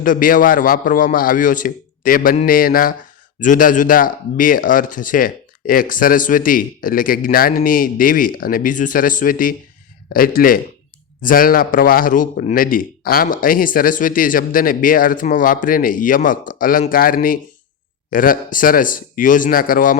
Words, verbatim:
બે વાર વાપરવામાં આવ્યો છે તે બંનેના જુદા જુદા બે અર્થ છે। એક સરસ્વતી એટલે કે જ્ઞાનની દેવી અને બીજું સરસ્વતી એટલે જળના પ્રવાહરૂપ નદી। આમ અહીં સરસ્વતી શબ્દને બે અર્થમાં વાપરીને યમક અલંકારની સરસ યોજના કરવામાં